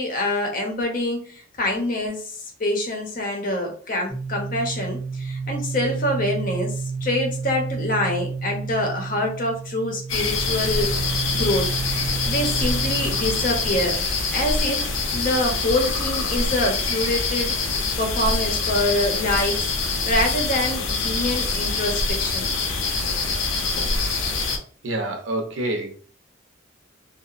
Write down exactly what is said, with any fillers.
uh, embodying kindness, patience, and uh, cam- compassion and self awareness, traits that lie at the heart of true spiritual growth. They simply disappear as if the whole thing is a curated performance for likes rather than genuine introspection. Yeah, okay.